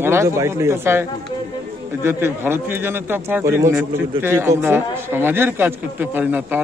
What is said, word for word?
যাতে ভারতীয় জনতা পার্টির নেতৃত্বে আমরা সমাজের কাজ করতে পারি না।